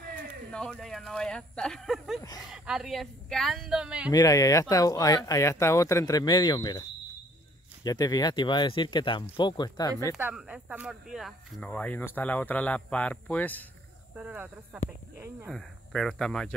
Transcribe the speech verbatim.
No, yo no voy a estar arriesgándome. Mira, y allá está, allá, allá está otra entre medio, mira. Ya te fijaste, iba a decir que tampoco está. Esa está, está mordida. No, ahí no está la otra a la par, pues. Pero la otra está pequeña. Pero está más.